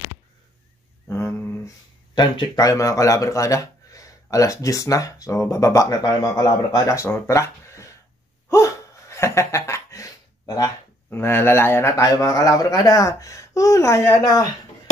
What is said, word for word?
Um, time check tayo mga kalabarkada. Alas diyes na. So, bababa na tayo mga kalabarkada. So, tara. Huh! Tara. Nalalaya na tayo mga kalabarkada. Oh, laya na.